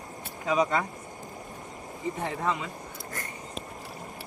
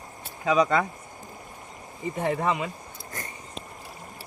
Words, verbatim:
ह्या बघा इथं आहे धामण